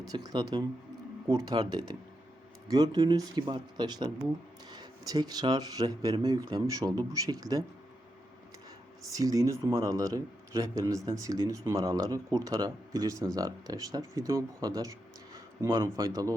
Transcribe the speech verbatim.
tıkladım. Kurtar dedim. Gördüğünüz gibi arkadaşlar bu tekrar rehberime yüklenmiş oldu. Bu şekilde sildiğiniz numaraları, rehberinizden sildiğiniz numaraları kurtarabilirsiniz arkadaşlar. Video bu kadar. Umarım faydalı olur.